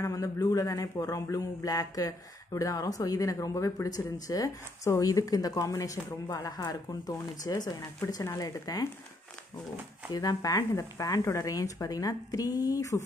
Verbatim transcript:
நம்ம வந்து ப்ளூவில் தானே போடுறோம், ப்ளூ பிளாக்கு இப்படி தான் வரும். ஸோ இது எனக்கு ரொம்பவே பிடிச்சிருந்துச்சு. ஸோ இதுக்கு இந்த காம்பினேஷன் ரொம்ப அழகாக இருக்கும்னு தோணுச்சு. ஸோ எனக்கு பிடிச்சனால எடுத்தேன். ஓ இதுதான் பேண்ட். இந்த பேண்ட்டோட ரேஞ்ச் பார்த்தீங்கன்னா த்ரீ ஃபிஃப்டி